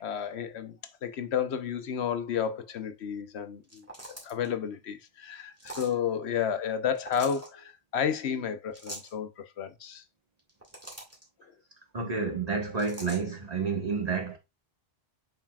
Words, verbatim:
uh, in- um, like in terms of using all the opportunities and availabilities. So yeah, yeah, that's how I see my preference, own preference. Okay, that's quite nice. I mean, in that